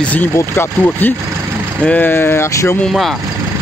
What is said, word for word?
Em Botucatu aqui, é, achamos uma